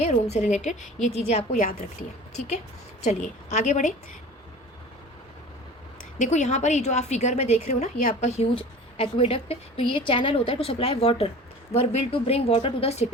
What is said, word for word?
Room से related ये चीज़ें आपको याद रखनी है, ठीक है। चलिए आगे बढ़े। देखो यहाँ पर ये जो आप फिगर में देख रहे हो ना, ये आपका ह्यूज एक्वेडक्ट, तो ये चैनल होता है to supply water, were build to bring water to the city.